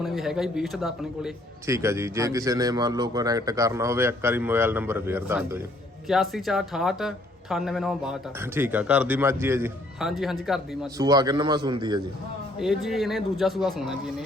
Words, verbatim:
ਵੀ ਹੈਗਾ ਜੀ ਬੀਸਟ ਦਾ ਆਪਣੇ ਕੋਲੇ। ਠੀਕ ਹੈ ਜੀ, ਜੇ ਕਿਸੇ ਨੇ ਮੰਨ ਲਓ ਕਨੈਕਟ ਕਰਨਾ ਹੋਵੇ ਇੱਕ ਵਾਰੀ ਮੋਬਾਈਲ ਨੰਬਰ ਫੇਰ ਦੱਸ ਦਿਓ ਜੀ। ਇਕਿਆਸੀ ਚਾਰ ਅਠਾਹਠ ਅਠਾਨਵੇਂ ਨੌ ਬਾਹਠ। ਠੀਕ ਆ, ਘਰ ਦੀ ਮੱਝ ਹੈ ਜੀ? ਹਾਂਜੀ ਹਾਂਜੀ ਘਰ ਦੀ ਮੱਝ। ਸੂਆ ਕਿੰਨਵਾਂ ਸੁੰਦੀ ਹੈ ਜੀ ਇਹ? ਜੀ ਇਹਨੇ ਦੂਜਾ ਸੂਆ ਸੋਣਾ ਜੀ ਇਹਨੇ।